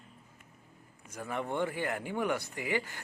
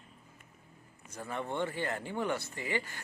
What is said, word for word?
जनावर हे ॲनिमल असते